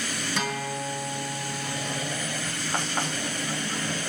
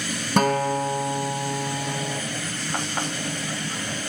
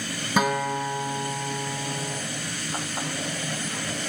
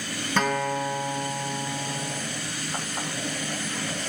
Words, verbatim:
(no speech)